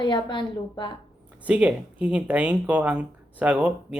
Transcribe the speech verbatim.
Yapan lupa. Sige, hihintayin ko ang sagot.